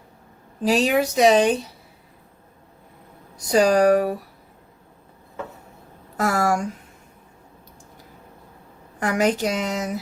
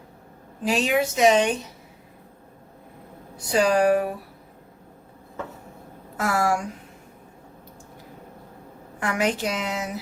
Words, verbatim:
New Year's Day. So, um, I'm making